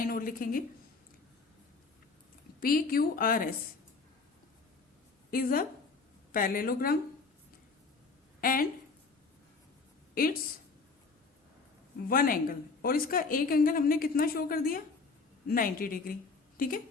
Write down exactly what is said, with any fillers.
और लिखेंगे P Q R S is a parallelogram and its one angle, और इसका एक एंगल हमने कितना शो कर दिया नाइन्टी डिग्री। ठीक है,